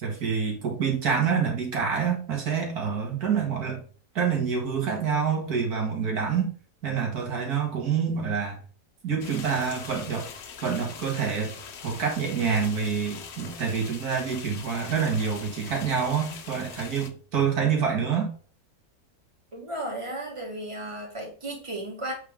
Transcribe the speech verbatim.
Tại vì cục pin trắng á, là bi cải á, nó sẽ ở rất là mọi rất là nhiều hướng khác nhau tùy vào mọi người đánh, nên là tôi thấy nó cũng gọi là giúp chúng ta vận động vận động cơ thể một cách nhẹ nhàng, vì tại vì chúng ta di chuyển qua rất là nhiều vị trí khác nhau á. Tôi lại thấy như tôi thấy như vậy nữa. Đúng rồi á, tại vì ờ, phải di chuyển qua